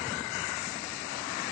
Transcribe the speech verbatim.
(no speech)